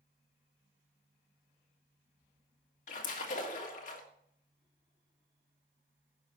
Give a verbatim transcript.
(no speech)